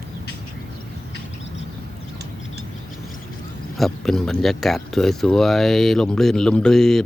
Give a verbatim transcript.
ครับเป็นบรรยากาศสวยๆลมรื่นลมรื่น